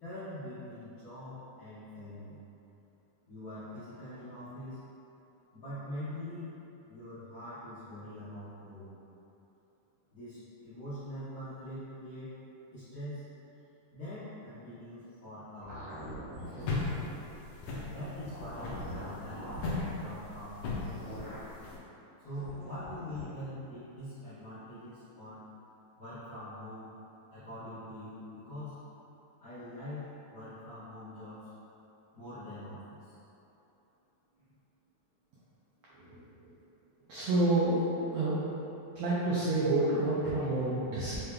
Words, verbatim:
Turn between job and family. You are physically in office, but mentally your heart is worried about home. This emotional conflict create stress that continues for hours. That is why sometimes we talk about this more. So, what do you the di- disadvantages for work from home according to you? Because I like work from home jobs more than office. So I would like to say about work from home.